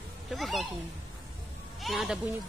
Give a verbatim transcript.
Coba bawa sini. Yang ada bunyi.